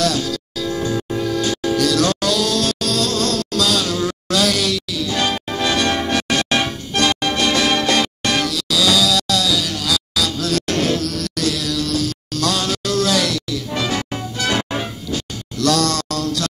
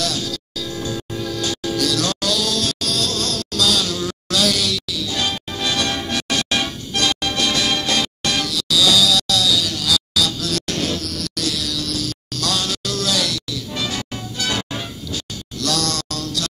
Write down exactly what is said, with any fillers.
Long